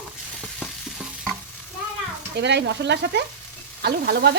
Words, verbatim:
এবার এই মশলার সাথে আলু ভালোভাবে